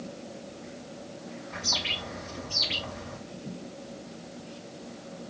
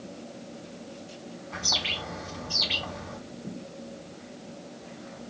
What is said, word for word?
(no speech)